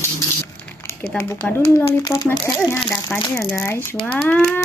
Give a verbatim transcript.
Kita buka dulu lollipop ngeceknya ada apa aja ya guys. Wah.